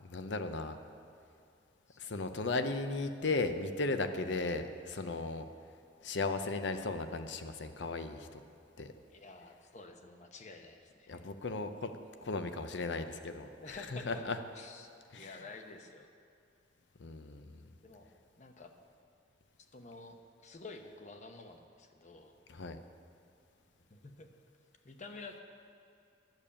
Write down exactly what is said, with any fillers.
なんだろうな、その隣にいて見てるだけでその幸せになりそうな感じしません？可愛い人って。いや、そうですね、間違いないですね。いや、僕のこ好みかもしれないですけどいや、大事ですよ。うん。でもなんかそのすごい僕わがままなんですけど、はい見た目は